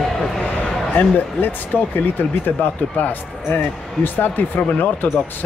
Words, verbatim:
And let's talk a little bit about the past. Uh, you started from an Orthodox